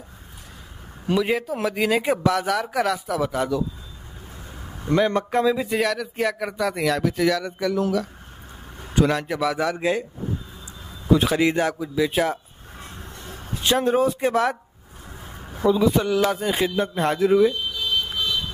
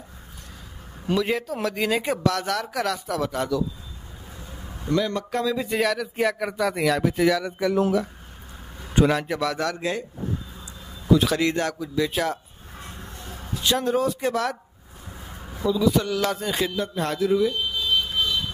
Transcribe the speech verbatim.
मुझे तो मदीने के बाजार का रास्ता बता दो। मैं मक्का में भी तिजारत किया करता था, यहाँ भी तिजारत कर लूँगा। चुनांचे बाजार गए, कुछ खरीदा कुछ बेचा। चंद रोज़ के बाद हुज़ूर सल्लल्लाहु अलैहि वसल्लम खिदमत में हाजिर हुए।